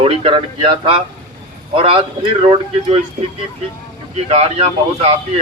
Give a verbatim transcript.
चौड़ीकरण किया था और आज फिर रोड की जो स्थिति थी, क्योंकि गाड़ियां बहुत आती है